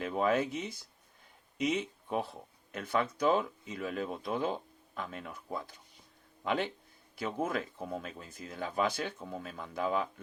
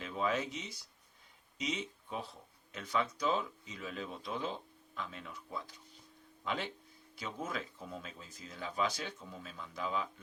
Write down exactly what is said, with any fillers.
elevo a x y cojo el factor y lo elevo todo a menos cuatro. ¿Vale? ¿Qué ocurre? Como me coinciden las bases, como me mandaba